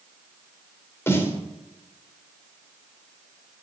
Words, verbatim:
(no speech)